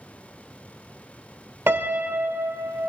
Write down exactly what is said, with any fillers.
(no speech)